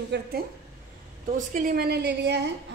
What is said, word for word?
करते हैं। तो उसके लिए मैंने ले लिया है